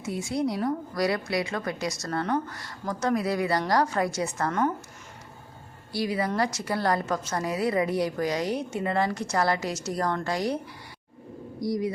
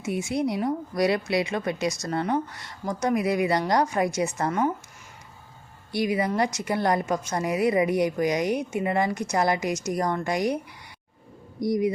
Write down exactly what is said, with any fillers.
తీసి నేను వేరే ప్లేట్లో పెట్టేస్తున్నాను. మొత్తం ఇదే విధంగా ఫ్రై చేస్తాను. ఈ విధంగా చికెన్ లాలీపాప్స్ అనేది రెడీ అయిపోయాయి. తినడానికి చాలా టేస్టీగా ఉంటాయి. ఈ విధంగా